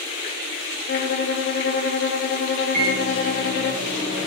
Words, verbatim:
(no speech)